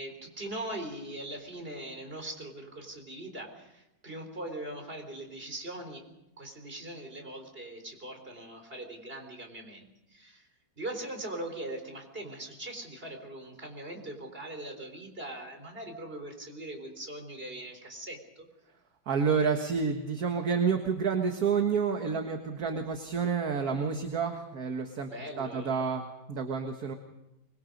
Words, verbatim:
E tutti noi alla fine nel nostro percorso di vita, prima o poi dobbiamo fare delle decisioni, queste decisioni delle volte ci portano a fare dei grandi cambiamenti. Di conseguenza volevo chiederti, ma a te è mai successo di fare proprio un cambiamento epocale della tua vita e magari proprio per seguire quel sogno che avevi nel cassetto? Allora sì, diciamo che il mio più grande sogno e la mia più grande passione è la musica e l'ho sempre stata Bello, da da quando sono